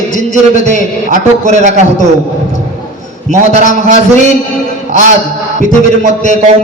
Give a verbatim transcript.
জিঞ্জিরে বেঁধে আটক করে রাখা হতো। মহতারাম হাজরিন, আজ পৃথিবীর মধ্যে